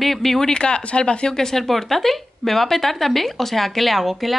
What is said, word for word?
Mi, mi única salvación, que es el portátil, me va a petar también. O sea, ¿qué le hago? ¿Qué le hago?